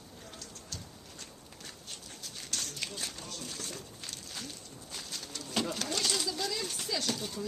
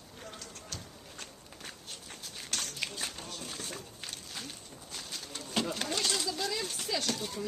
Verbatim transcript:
Ми ще заберемо все, що тут.